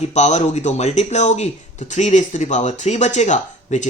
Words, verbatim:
की पावर होगी तो मल्टीप्लाई होगी, तो three raise to the power three बचेगा, विच